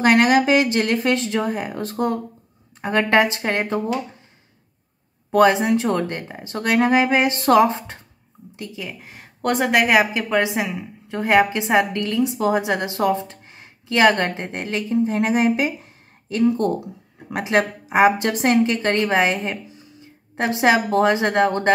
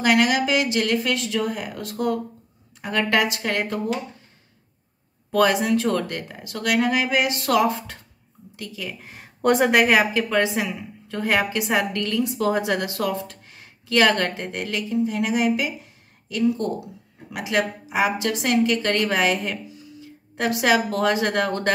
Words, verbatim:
कहीं ना कहीं पे जेलीफिश जो है उसको अगर टच करे तो वो पॉइजन छोड़ देता है। सो कहीं ना कहीं पे सॉफ्ट, ठीक है, हो सकता है कि आपके पर्सन जो है आपके साथ डीलिंग्स बहुत ज़्यादा सॉफ्ट किया करते थे, लेकिन कहीं ना कहीं पे इनको मतलब आप जब से इनके करीब आए हैं तब से आप बहुत ज़्यादा उदास